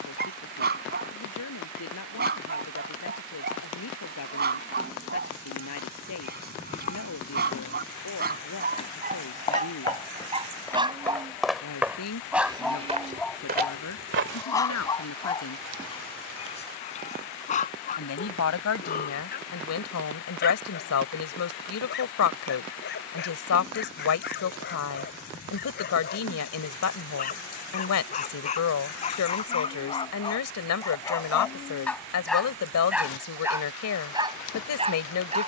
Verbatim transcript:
The Germans did not want to have the representatives of neutral governments, such as the United States, know these words or what they're supposed to do. I think not, said Oliver, and he went out from the pleasance. And then he bought a gardenia and went home and dressed himself in his most beautiful frock coat and his softest white silk tie, and put the gardenia in his buttonhole, and went to see the girl, German soldiers, and nursed a number of German officers, as well as the Belgians who were in her care. But this made no difference.